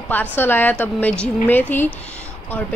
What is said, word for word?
parcel आया तब मैं जिम में थी और